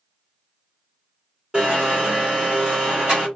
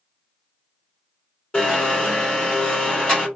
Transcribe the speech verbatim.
(no speech)